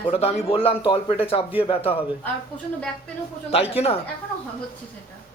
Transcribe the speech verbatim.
ওটা তো আমি বললাম তলপেটে চাপ দিয়ে ব্যথা হবে আর প্রচন্ড ব্যাক পেনও প্রচন্ড তাই কি না এখনো হচ্ছে সেটা